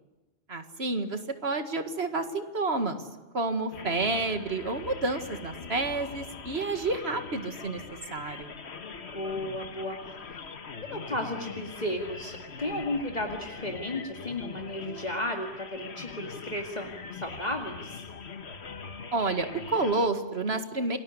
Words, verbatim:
Assim, você pode observar sintomas, como febre ou mudanças nas fezes, e agir rápido se necessário. Boa, boa. E no caso de bezerros, tem algum cuidado diferente, assim, no manejo diário para garantir que eles cresçam saudáveis? Olha, o colostro nas primeiras